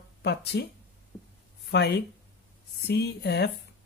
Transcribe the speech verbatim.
পাচ্ছি five C F